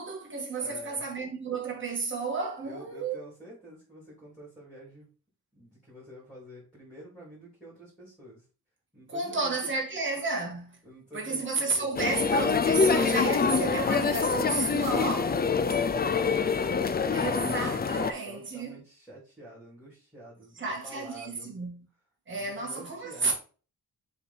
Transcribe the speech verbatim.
porque se você é. ficar sabendo por outra pessoa... Eu, hum... eu tenho certeza que você contou essa viagem que você vai fazer primeiro pra mim do que outras pessoas. Com toda certeza. Porque se você soubesse pra outra pessoa... Exatamente. Totalmente chateado, angustiado. Chateadíssimo. É, nossa, como assim?